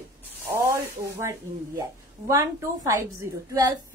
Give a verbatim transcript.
all over India. one two five zero, twelve